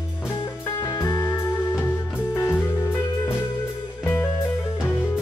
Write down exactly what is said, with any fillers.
(no speech)